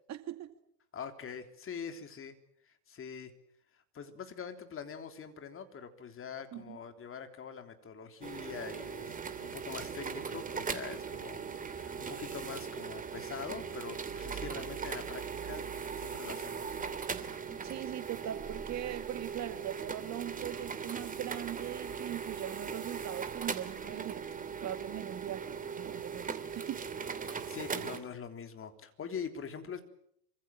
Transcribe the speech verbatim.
Ok, sí, sí, sí, sí. Pues básicamente planeamos siempre, ¿no? Pero pues ya Ujú. como llevar a cabo la metodología y un poco más técnico, pues ya es como un poquito más como pesado, pero pues sí, realmente en la práctica siempre lo hacemos. Sí, sí, total, porque, porque claro, ya llevarlo a un proyecto más grande que incluya unos resultados, pues no es lo mismo decir, voy a planear un viaje, no, no es lo mismo. Sí, pues no, no es lo mismo. Oye, y por ejemplo,